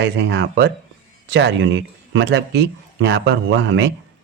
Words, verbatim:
है यहाँ पर चार यूनिट, मतलब कि यहाँ पर हुआ हमें